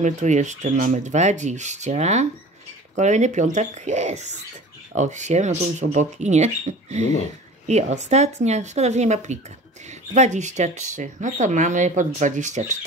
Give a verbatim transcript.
My tu jeszcze mamy dwadzieścia. Kolejny piątek jest. osiem, no to już boki, nie? No, no. I ostatnia, szkoda, że nie ma plika. dwadzieścia trzy. No to mamy pod dwadzieścia cztery.